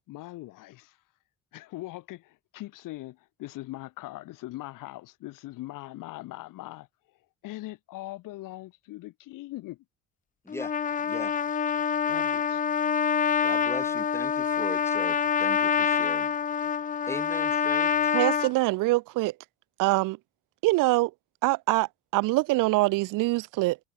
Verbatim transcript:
my life, walking, keep saying, this is my car, this is my house, this is my, my, my, my. And it all belongs to the King. Yeah, yeah. God bless you. Thank you for it, sir. Thank you for sharing. Amen, saints. Pastor Dunn, real quick. Um, you know, I, I I'm looking on all these news clips.